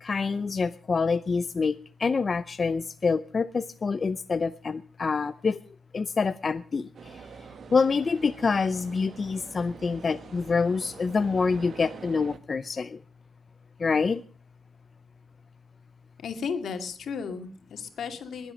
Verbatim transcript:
kinds of qualities make interactions feel purposeful instead of em- uh, bef- instead of empty. Well, maybe because beauty is something that grows the more you get to know a person, right? I think that's true, especially